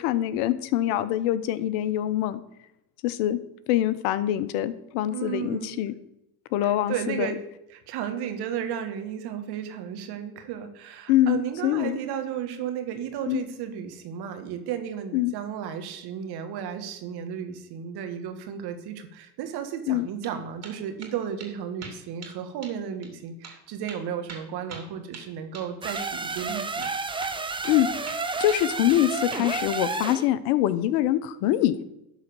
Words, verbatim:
看那个琼瑶的《又见一帘幽梦》，就是费云凡领着汪自菱嗯。去普罗旺对，那个斯的场景真的让人印象非常深刻。呃，嗯，您刚刚还提所以我到就是说那个伊豆这嗯。次旅行嘛，也奠定了你嗯。将来十年未来十年的旅行的一个风格基础。能详细讲一嗯。讲吗？就是伊豆的这场旅行和后面的旅行之间有没有什么关联，或者是能够再举一些例子吗？嗯，就是从那次开始我发现，哎，我一个人可以。